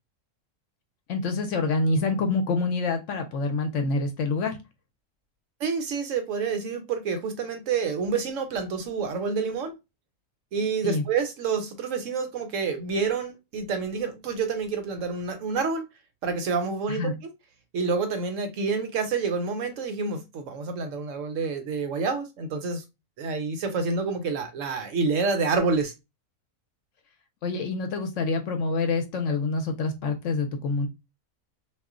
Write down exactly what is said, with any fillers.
Entonces se organizan como comunidad para poder mantener este lugar. Sí, sí, se podría decir, porque justamente un vecino plantó su árbol de limón y Sí. después los otros vecinos como que vieron y también dijeron: "Pues yo también quiero plantar un a un árbol para que se vea muy bonito Ajá. aquí". Y luego también aquí en mi casa llegó el momento, dijimos: "Pues vamos a plantar un árbol de de guayabos". Entonces, ahí se fue haciendo como que la la hilera de árboles. Oye, ¿y no te gustaría promover esto en algunas otras partes de tu comun